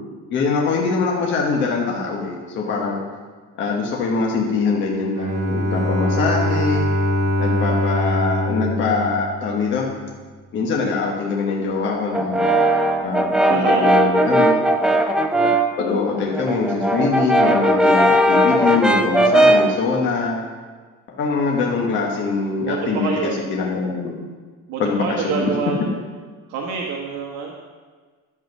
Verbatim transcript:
Ganyan ako, hindi naman ako masyadong galang tao, eh. So, parang, ah, gusto ko yung mga simplihang ganyan lang, nagpapamasahe, nagpapa nagpa tawag dito, minsan nag-a-outing kami ng jowa ko na, ah, mag-ho-hotel kami, magsi-swimming, magpapamasahe, sauna, parang mga gano'ng klaseng Buti pa activity kayo kasi ginagawa ko buti 'pag pa kayo bakasyon. nagagawa niyo. Kami kami naman